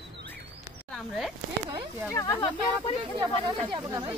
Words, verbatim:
राम्रो है